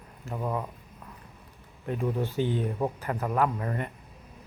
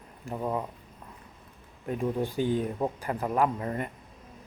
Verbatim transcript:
แล้วก็ไปดูตัวซีพวกแทนซาลัมอะไรเนี่ย